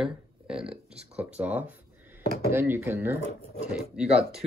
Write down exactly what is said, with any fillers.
and it just clips off. Then you can take, you got two